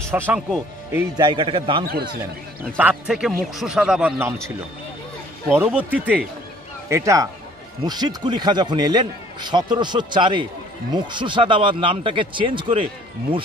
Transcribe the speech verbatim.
শশাঙ্ক এই জায়গাটাকে দান করেছিলেন, তার থেকে মুকশুসাদাবাদ নাম ছিল। পরবর্তীতে এটা মুর্শিদ কুলি খাঁ যখন এলেন সতেরোশো চারে মুকশুসাদাবাদ নামটাকে চেঞ্জ করে